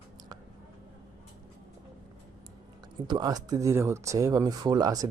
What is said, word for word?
একটু আস্তে ধীরে হচ্ছে, আমি ফুল আছে